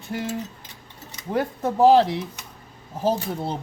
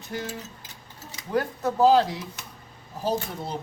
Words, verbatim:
tube with the body holds it a little